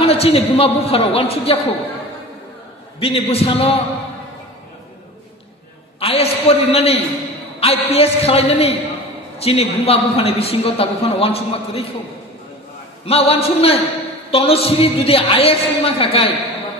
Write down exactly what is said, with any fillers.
Ana chini guma bukharo wan chugyakho bini busano I S pori nani I P S khalai nani chini guma bukhane bisingo ta bukhano wan chuma turikho ma wan chumnai tono siri dudi I S ma khakai